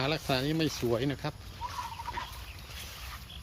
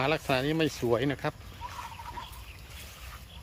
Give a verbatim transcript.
ลักษณะนี้ไม่สวยนะครับ